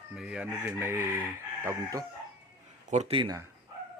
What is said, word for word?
May ano din, may tawag nito, kortina.